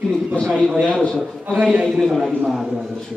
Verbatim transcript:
किनकि पछाडि अँध्यारो छ, अगाडि आइदिनका लागि म आग्रह गर्छु।